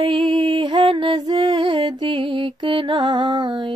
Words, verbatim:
है नजदीक ना